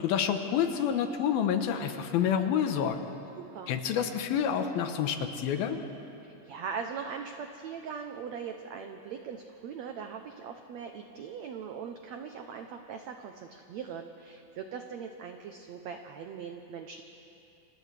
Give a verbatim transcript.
So dass schon kurze Naturmomente einfach für mehr Ruhe sorgen. Super. Kennst du das Gefühl auch nach so einem Spaziergang? Ja, also nach einem Spaziergang oder jetzt einem Blick ins Grüne, da habe ich oft mehr Ideen und kann mich auch einfach besser konzentrieren. Wirkt das denn jetzt eigentlich so bei allen Men- Menschen?